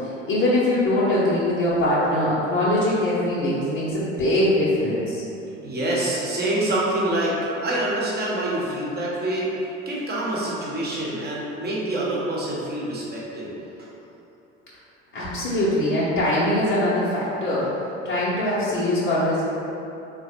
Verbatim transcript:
Even if you don't agree with your partner, acknowledging their feelings makes a big difference. Yes, saying something like, I understand why you feel that way, can calm a situation and make the other person feel respected. Absolutely. And timing is another factor. Trying to have serious conversations